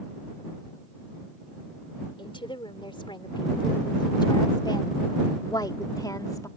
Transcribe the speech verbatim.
Into the room there sprang a beautiful-looking tall Spaniard, white with tan spots